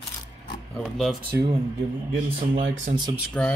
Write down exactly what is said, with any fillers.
I would love to, and give, give some likes and subscribe.